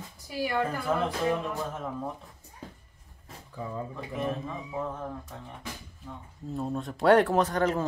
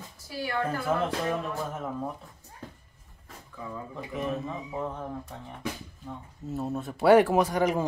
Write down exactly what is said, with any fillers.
Sí, ahorita pensando no que dónde voy a dejar la moto. Cabal, porque no puedo dejar en el cañón. No. No, no se puede. ¿Cómo vas a dejar algo?